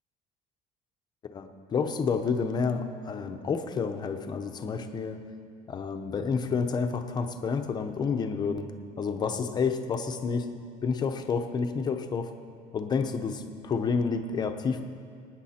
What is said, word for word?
Ja. Glaubst du, da würde mehr, ähm, Aufklärung helfen? Also, zum Beispiel, ähm, wenn Influencer einfach transparenter damit umgehen würden. Also, was ist echt, was ist nicht? Bin ich auf Stoff, bin ich nicht auf Stoff? Oder denkst du, das Problem liegt eher tiefer?